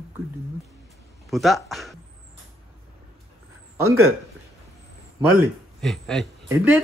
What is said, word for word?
පුතා අංකල් මල්ලි එන්නේ